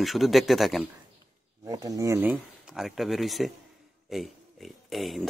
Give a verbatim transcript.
শুধু দেখতে থাকেন। এটা নিয়ে নেই, আরেকটা বের হইছে। এই এই এই